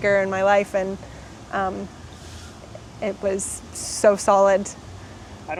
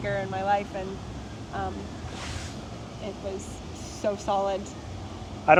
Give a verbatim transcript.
in my life, and um, it was so solid. I don't